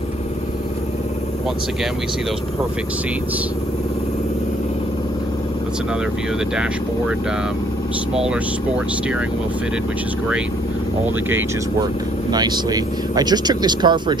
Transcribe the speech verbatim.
Once again, we see those perfect seats. That's another view of the dashboard. Um, smaller sport steering wheel fitted, which is great. All the gauges work nicely. I just took this car for a